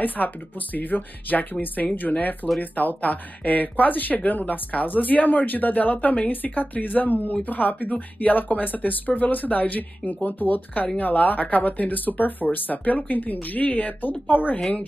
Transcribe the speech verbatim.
mais rápido possível, já que o incêndio, né, florestal tá é, quase chegando nas casas. E a mordida dela também cicatriza muito rápido e ela começa a ter super velocidade, enquanto o outro carinha lá acaba tendo super força. Pelo que eu entendi, é todo Power Hand